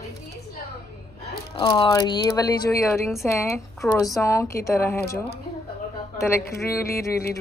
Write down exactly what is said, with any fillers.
और ये वाली जो इयररिंग्स हैं क्रोज़ों की तरह है जो, दे लाइक रियली रियली